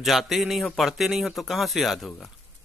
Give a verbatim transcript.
जाते ही नहीं हो, पढ़ते नहीं हो तो कहाँ से याद होगा।